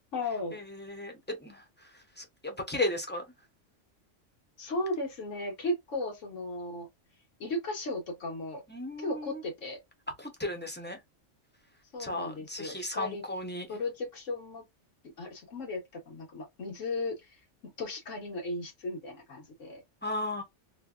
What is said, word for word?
はい。えー、え、そやっぱ綺麗ですか？そうですね。結構、その、イルカショーとかもうー結構凝っん。てて、あ、凝ってるんですね。じそうなゃあ、んですよ。ぜひ参光、考に。プロジェクションも、あれ、そこまでやってたかな。なんか、ま、水と光の演出みたいな感じで、ああ。